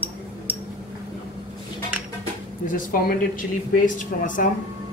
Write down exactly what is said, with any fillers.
This is fermented chili paste from Assam.